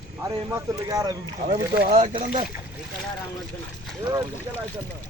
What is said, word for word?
আরে এই মাছ তো লেগে আর আমি আমি তো আর কেন দা এই কালার আমার জন্য এই কালার চল